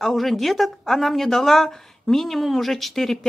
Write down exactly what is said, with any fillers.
а уже деток она мне дала минимум уже четыре-пять.